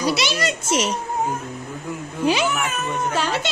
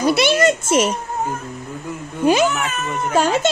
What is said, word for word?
Time হচ্ছে।